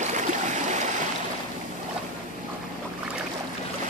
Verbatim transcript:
(no speech)